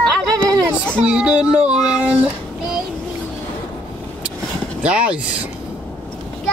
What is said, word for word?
Sweet Noel. Guys.